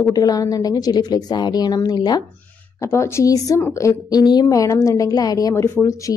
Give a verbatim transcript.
കുട്ടികളാണെന്നുണ്ടെങ്കിൽ chilli flakes add ചെയ്യണം എന്നില്ല. അപ്പോൾ ചീസും ഇനിയും വേണം എന്നുണ്ടെങ്കിൽ ആഡ് ചെയ്യാം. ഒരു ഫുൾ ചീസ്